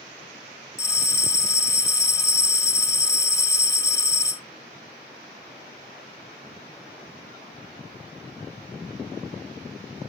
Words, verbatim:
(no speech)